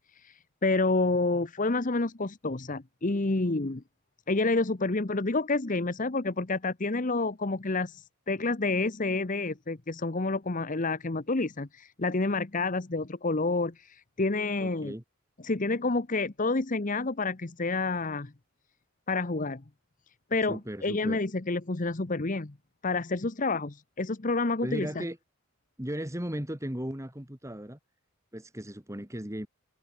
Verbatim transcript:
pero fue más o menos costosa y ella le ha ido súper bien, pero digo que es gamer, ¿sabes por qué? Porque hasta tiene lo, como que las teclas de S, E, D, F, que son como lo como la que más utilizan, la tiene marcadas de otro color, tiene, Ok. sí, tiene como que todo diseñado para que sea para jugar, pero Súper, ella me súper. dice que le funciona súper bien para hacer sus trabajos, esos programas que Pues mira utiliza. que yo en este momento tengo una computadora, pues que se supone que es gamer.